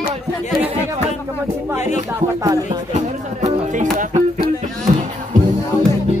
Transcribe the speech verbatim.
Yari, dapat tayo natin.